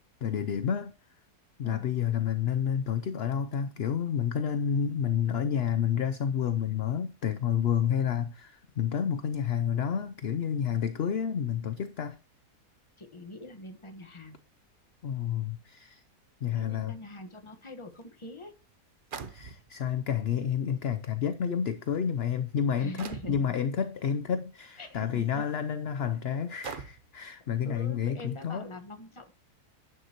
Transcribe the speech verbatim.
Về địa điểm á, là bây giờ là mình nên nên tổ chức ở đâu ta? Kiểu mình có nên mình ở nhà mình ra sân vườn mình mở tiệc ngoài vườn, hay là mình tới một cái nhà hàng nào đó kiểu như nhà hàng tiệc cưới á, mình tổ chức ta? Chị nghĩ là nên ra nhà hàng. Ồ, nhà Chị hàng nên là ra nhà hàng cho nó thay đổi không khí ấy. sao em càng nghe em em càng cảm giác nó giống tiệc cưới, nhưng mà em nhưng mà em thích nhưng mà em thích em thích tại vì nó nó nó, nó hoành tráng mà cái này em Ừ, nghĩ em cũng đã tốt. bảo là long trọng.